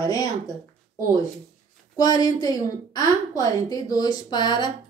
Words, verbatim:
quarenta, hoje. quarenta e um a quarenta e dois para